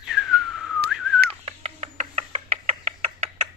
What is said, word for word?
(no speech)